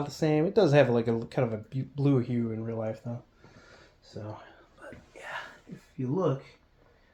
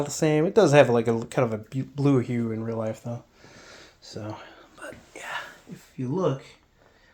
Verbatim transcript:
the same. It does have like a kind of a blue hue in real life though. So, but yeah, if you look,